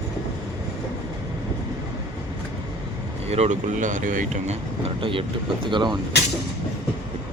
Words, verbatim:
ஈரோடுக்குள்ளே அறிவாயிட்டோங்க. கரெக்டாக எட்டு பத்துக்கெல்லாம் வந்துட்டு